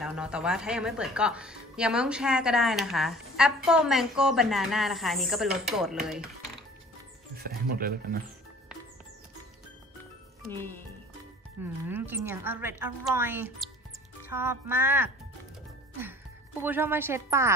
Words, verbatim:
แล้วเนาะแต่ว่าถ้ายังไม่เปิดก็ยังไม่ต้องแช่ก็ได้นะคะ Apple Mango Banana นะคะอันนี้ก็เป็นรสโปรดเลยใส่ให้หมดเลยแล้วกันนะนี่กินอย่างอร่อยอร่อยชอบมากผู้ผู้ชอบมาเช็ดปาก